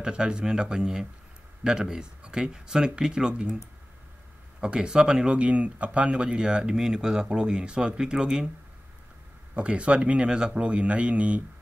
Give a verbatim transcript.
tayari zimeenda kwenye database. Okay, so ni click login. Okay, so hapa ni login, hapa ni kwa ajili ya admin kuweza kulogin. So click login. Okay, so admin ameweza kulogin na hii ni